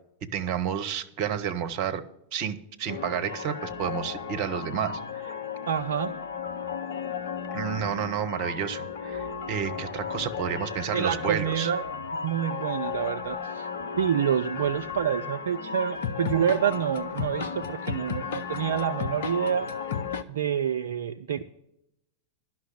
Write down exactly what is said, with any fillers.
y tengamos ganas de almorzar sin, sin pagar extra, pues podemos ir a los demás. Ajá. No, no, no, maravilloso. Eh, ¿qué otra cosa podríamos pensar? Y la Los vuelos. comida, muy buena, la verdad. Sí, los vuelos para esa fecha, pues yo la verdad no, no he visto porque no, no tenía la menor idea de, de